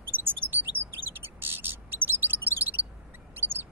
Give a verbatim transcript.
(no speech)